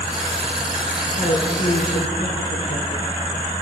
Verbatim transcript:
Hello,